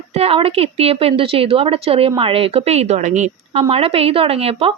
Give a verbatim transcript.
അവിടേക്ക് എത്തിയപ്പോൾ എന്തു ചെയ്തു, അവിടെ ചെറിയ മഴയൊക്കെ പെയ്തു തുടങ്ങി. ആ മഴ പെയ്തു തുടങ്ങിയപ്പോൾ